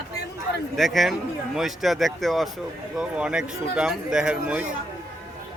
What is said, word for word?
দেখেন মহিষটা দেখতে অনেক সুঠাম দেহের মহিষ।